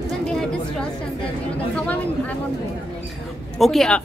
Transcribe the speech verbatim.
When they had this trust, and then you know that's how I'm I'm on board. Okay, uh,